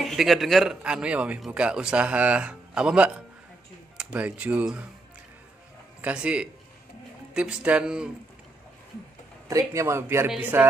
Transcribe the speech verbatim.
Dengar-dengar anu ya Mami, buka usaha apa Mbak? Baju. Kasih tips dan triknya Mami biar bisa